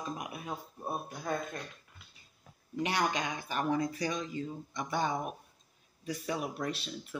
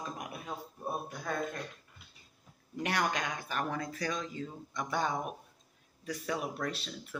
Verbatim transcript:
about the health of the hurricane. Now, guys, I want to tell you about the celebration